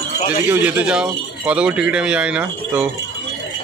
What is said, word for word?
যদি কেউ যেতে চাও কত করে টিকিট আমি জানি না, তো